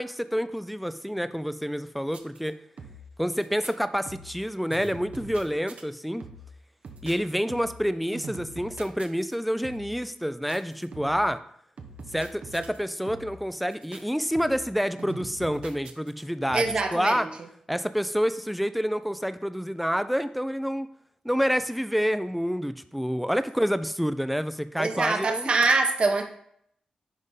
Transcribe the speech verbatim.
ser tão inclusivo assim, né, como você mesmo falou, porque quando você pensa o capacitismo, né, ele é muito violento, assim, e ele vem de umas premissas, assim, que são premissas eugenistas, né, de tipo, ah, certa, certa pessoa que não consegue... E, e em cima dessa ideia de produção também, de produtividade. Exatamente. Tipo, ah, essa pessoa, esse sujeito, ele não consegue produzir nada, então ele não... não merece viver o mundo, tipo... Olha que coisa absurda, né? Você cai Exato, quase... Exato, afastam.